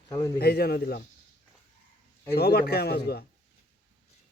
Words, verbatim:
এই যেন দিলাম সব আটকায় মাছগুলো